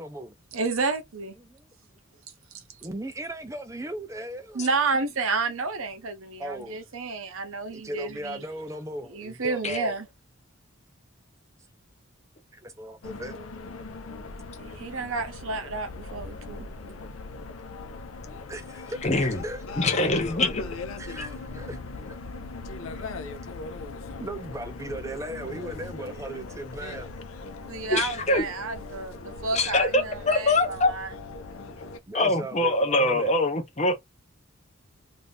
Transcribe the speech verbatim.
no more. Exactly. It ain't because of you, damn. No, I'm saying I know it ain't because of me. Oh. I'm just saying I know he just don't be out there no more. You feel me? Yeah. He done got slapped out before too. No, you probably beat up that lamb. He wasn't there but one hundred ten pounds. Yeah, I was like, I drunk the fuck out of him, man. Oh, fuck, no. Oh, fuck.